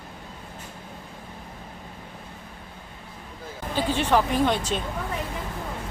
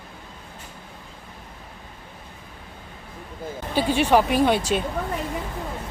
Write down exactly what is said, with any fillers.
তো কিছু শপিং হয়েছে।